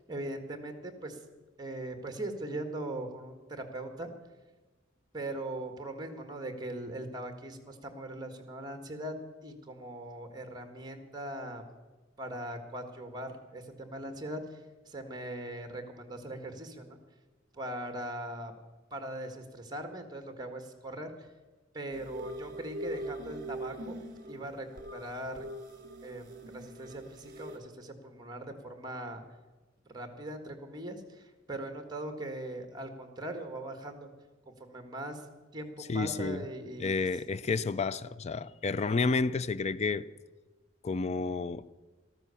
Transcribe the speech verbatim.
Evidentemente, pues, eh, pues sí, estoy yendo con un terapeuta, pero por lo mismo, ¿no? De que el, el tabaquismo está muy relacionado a la ansiedad y como herramienta para coadyuvar este tema de la ansiedad, se me recomendó hacer ejercicio, ¿no? Para, para desestresarme, entonces lo que hago es correr, pero yo creí que dejando el tabaco iba a recuperar eh, resistencia física o resistencia pulmonar de forma rápida, entre comillas, pero he notado que al contrario va bajando conforme más tiempo Sí, pasa sí. y, y Eh, es que eso pasa. O sea, erróneamente se cree que como